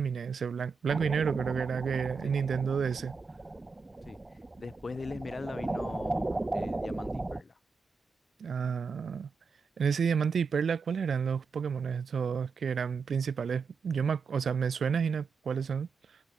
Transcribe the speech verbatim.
Mira, ese blan- blanco y negro creo que era que en Sí, Nintendo D S. sí. Después del Esmeralda vino eh, Diamante y Perla. Ah, en ese Diamante y Perla, ¿cuáles eran los Pokémon estos que eran principales? Yo me, ac- o sea, me suena y no, ¿cuáles son?